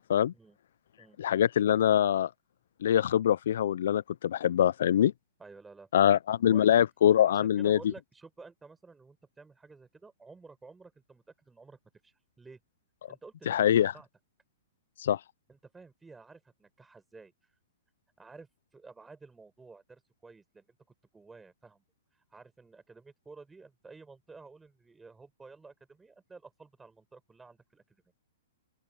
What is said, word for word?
فاهم؟ إمم، إمم. الحاجات اللي أنا ليّا خبرة فيها واللي أنا كنت باحبها، فاهمني؟ أيوه، لا، لا آآ فاهمك، أعمل كويس. ملاعب كورة، عشان أعمل كده باقول نادي. لك شوف بقى أنت مثلًا وأنت بتعمل حاجة زي كده، عمرك، عمرك أنت متأكد إن عمرك ما تفشل، ليه؟ أنت قُلت دي الفكرة حقيقة، بتاعتك، صح. أنت فاهم فيها، عارف هتنجّحها إزاي، عارف أبعاد الموضوع، درسه كويس لأن أنت كنت جواه فاهمه، عارف إن أكاديمية كورة دي أنت في أي منطقة هاقول إن هوبا يالّا أكاديمية، هتلاقي الأطفال بتاع المنطقة كلها عندك في الأكاديمية.